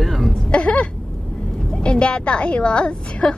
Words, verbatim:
And Dad thought he lost.